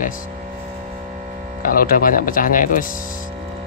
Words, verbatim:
guys. Kalau udah banyak pecahnya itu